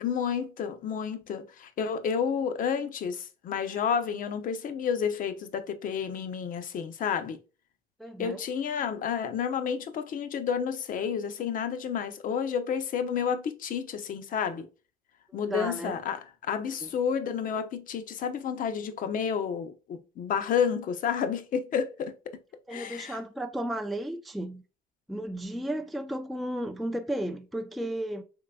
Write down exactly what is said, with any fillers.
Muito, muito. Eu eu antes, mais jovem, eu não percebia os efeitos da TPM em mim, assim, sabe. Eu Aham. tinha, ah, normalmente um pouquinho de dor nos seios, assim, nada demais. Hoje eu percebo meu apetite, assim, sabe. Mudar, Mudança né. a absurda no meu apetite, sabe vontade de comer o o barranco, sabe. Tenho deixado para tomar leite no dia que eu tô com com T P M, porque